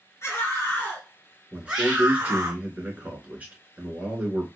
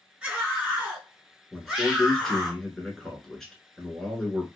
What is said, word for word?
When four days' journey had been accomplished, and while they were